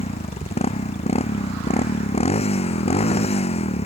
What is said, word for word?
(no speech)